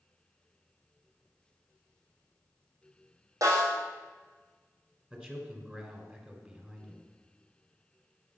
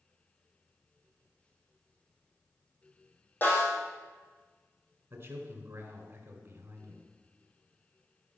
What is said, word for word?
A choking growl echoed behind him.